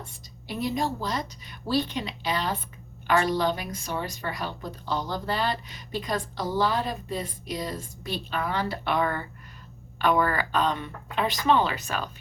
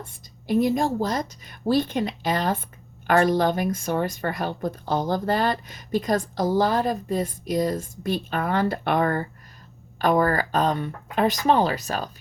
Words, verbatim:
And you know what? We can ask our loving source for help with all of that, because a lot of this is beyond our our um our smaller self.